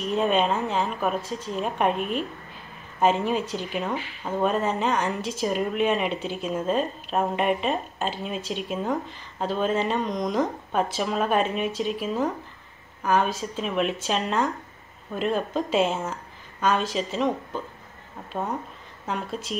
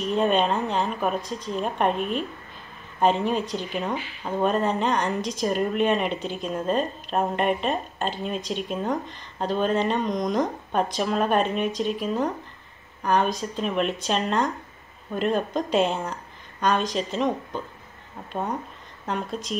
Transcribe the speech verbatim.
ചീര വേണം. ഞാൻ കുറച്ച് ചീര കഴുകി അരിഞ്ഞു വെച്ചിരിക്കുന്നു. അതുപോലെ തന്നെ അഞ്ച് ചെറിയുള്ളിയാണ് എടുത്തിരിക്കുന്നത്, റൗണ്ടായിട്ട് അരിഞ്ഞു വെച്ചിരിക്കുന്നു. അതുപോലെ തന്നെ മൂന്ന് പച്ചമുളക് അരിഞ്ഞു വെച്ചിരിക്കുന്നു. ആവശ്യത്തിന് വെളിച്ചെണ്ണ, ഒരു കപ്പ് തേങ്ങ, ആവശ്യത്തിന് ഉപ്പ്. അപ്പോൾ നമുക്ക് ചീ